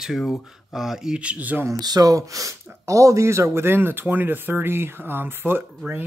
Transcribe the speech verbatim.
to uh, each zone. So all of these are within the twenty to thirty um, foot range.